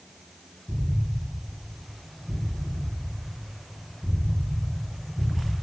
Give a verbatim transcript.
(no speech)